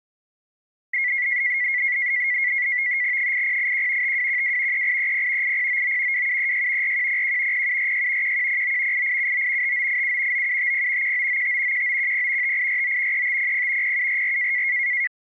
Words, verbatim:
(no speech)